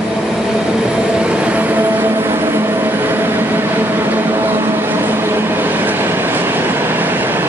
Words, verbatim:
(no speech)